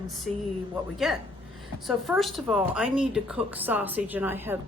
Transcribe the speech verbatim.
and see what we get. So first of all, I need to cook sausage, and I have